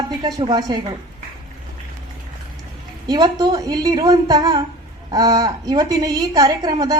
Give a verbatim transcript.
ಹಾರ್ದಿಕ ಶುಭಾಶಯಗಳು. ಇವತ್ತು ಇಲ್ಲಿರುವಂತಹ ಇವತ್ತಿನ ಈ ಕಾರ್ಯಕ್ರಮದ